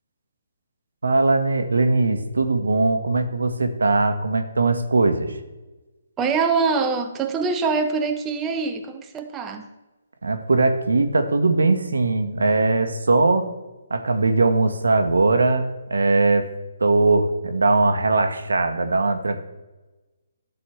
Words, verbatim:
Fala, Ne- Lenice, tudo bom? Como é que você tá? Como é que estão as coisas? Oi, Alan, tá tudo jóia por aqui? E aí, como que você tá? Ah, por aqui tá tudo bem, sim. É só acabei de almoçar agora. É, tô dar uma relaxada, dar uma tranquila.